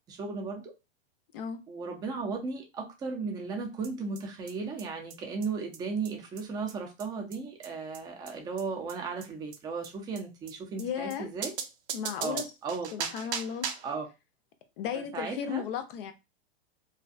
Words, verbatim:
الشغل برضه، آه. وربنا عوّضني أكتر من اللي أنا كنت متخيّلة، يعني كإنه ادّاني الفلوس اللي أنا صرفتها دي آآ اللي هو وأنا قاعدة في البيت، اللي هو شوفي أنتِ شوفي أنتِ تعبتِ ياه! إزاي معقولة! آه، آه والله، سبحان الله. آه. دايرة الخير فساعتها مُغلقة يعني.